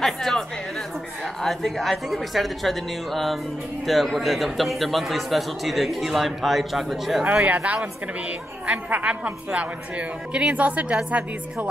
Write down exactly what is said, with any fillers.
I that's don't. Fair, that's fair. I think I think I'm excited to try the new um the the, the, the their monthly specialty, the key lime pie chocolate chip. Oh yeah, that one's gonna be. I'm I'm pumped for that one too. Gideon's also does have these collab